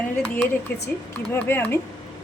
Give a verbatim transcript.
চ্যানেলে দিয়ে রেখেছি কিভাবে আমি